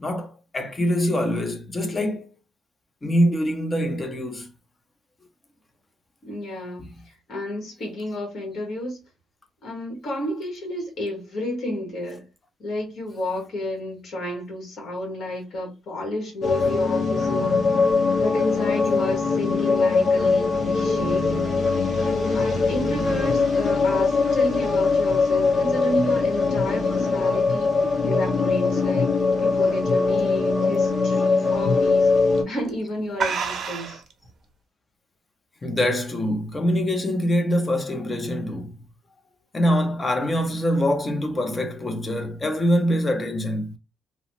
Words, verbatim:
not accuracy always. Just like me during the interviews. Yeah. And speaking of interviews, um, communication is everything there. Like you walk in trying to sound like a polished Navy officer, but inside you are singing like a leafy shake. And interviewers uh, ask, tell me about yourself, and suddenly your entire personality evaporates. Like you forget your name, history, hobbies, and even your existence. That's true. Communication creates the first impression too. An ar- army officer walks into perfect posture, everyone pays attention.